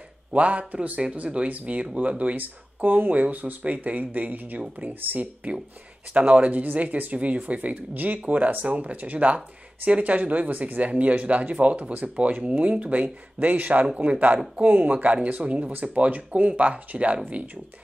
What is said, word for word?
quatrocentos e dois vírgula dois, como eu suspeitei desde o princípio. Está na hora de dizer que este vídeo foi feito de coração para te ajudar. Se ele te ajudou e você quiser me ajudar de volta, você pode muito bem deixar um comentário com uma carinha sorrindo, você pode compartilhar o vídeo.